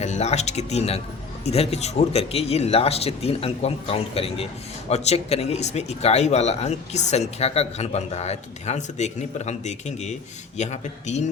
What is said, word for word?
Last के तीन अंक इधर के छोड़ करके ये लास्ट से तीन अंक को हम काउंट करेंगे और चेक करेंगे इसमें इकाई वाला अंक किस संख्या का घन बन रहा है। तो ध्यान से देखने पर हम देखेंगे यहाँ पे तीन